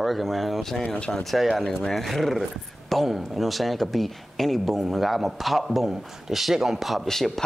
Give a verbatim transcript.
Working, man, you know what I'm saying? I'm trying to tell y'all nigga, man. Boom, you know what I'm saying? It could be any boom, nigga. I'm a pop boom. This shit gonna pop, this shit pop.